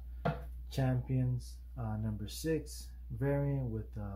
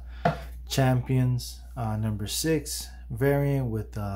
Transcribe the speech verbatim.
Champions uh, number six variant with uh,